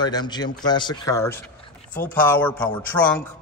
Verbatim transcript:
M G M Classic cars, full power, power trunk,